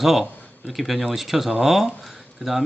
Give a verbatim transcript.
이렇게 변형을 시켜서 그 다음에